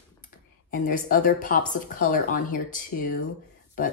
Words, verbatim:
And there's other pops of color on here too, but